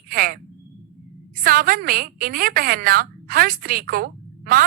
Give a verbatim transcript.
है। सावन में इन्हें पहनना हर स्त्री को